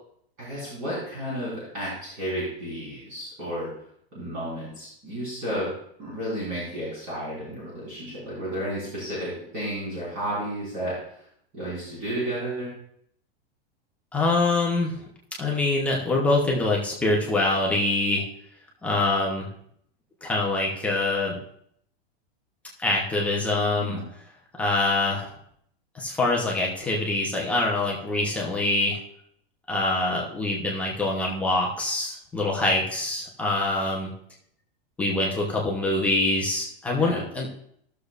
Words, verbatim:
I guess what kind of activities or moments used to really make you excited in your relationship? Like, were there any specific things or hobbies that y'all used to do together? Um, I mean, we're both into like spirituality, um, kind of like uh, activism. Uh, as far as like activities, like I don't know, like recently, uh, we've been like going on walks, little hikes. Um, we went to a couple movies. I wouldn't.